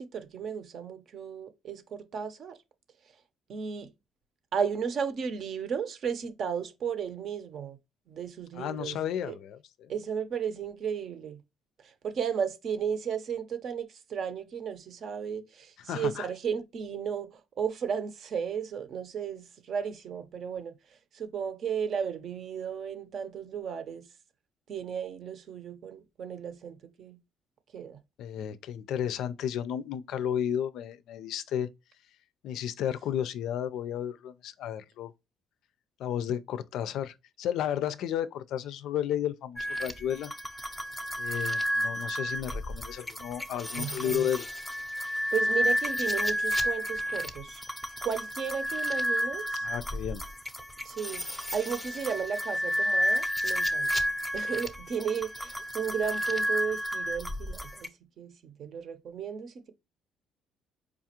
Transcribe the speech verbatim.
escritor que me gusta mucho es Cortázar. Y hay unos audiolibros recitados por él mismo de sus Ah, no libros. sabía, Eh, vea usted. Eso me parece increíble. Porque además tiene ese acento tan extraño que no se sabe si es argentino o francés, o no sé, es rarísimo. Pero bueno, supongo que el haber vivido en tantos lugares tiene ahí lo suyo con, con el acento que queda. Eh, qué interesante, yo no- nunca lo he oído, me, me diste, me hiciste dar curiosidad, voy a verlo, en es- a verlo, la voz de Cortázar. O sea, la verdad es que yo de Cortázar solo he leído el famoso Rayuela, eh, no, no sé si me recomiendas alguno, algún otro libro de él. Pues mira que él tiene muchos cuentos cortos. Cualquiera que imagines, Ah, qué bien. sí. Hay uno que se llama La Casa Tomada, me encanta. Tiene un gran punto de giro al final, así que sí, te lo recomiendo si te